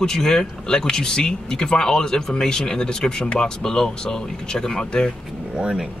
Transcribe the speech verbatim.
what you hear, like what you see. You can find all this information in the description box below, so you can check them out there. Warning.